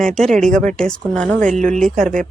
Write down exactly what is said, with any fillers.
అయితే రెడీగా పెట్టేసుకున్నాను. వెల్లుల్లి, కరివేపాకు